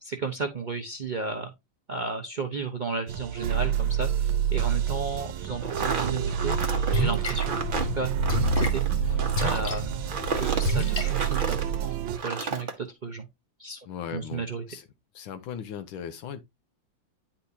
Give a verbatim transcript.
c'est comme ça qu'on réussit à à survivre dans la vie en général comme ça et en étant faisant partie de l'humanité, j'ai l'impression, en tout cas de mon côté, euh, que ça ne fonctionne pas en relation avec d'autres gens qui sont Ouais, dans une bon, majorité. c'est c'est un point de vue intéressant et